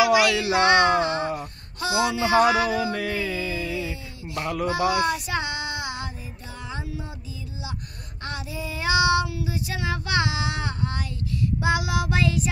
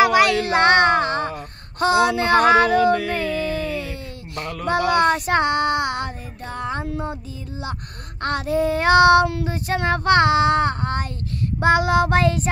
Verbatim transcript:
হারাইলা মন হারনে ভালোবাসার দান দিলা আরে অম দুশনা ভাই ভালোবাসা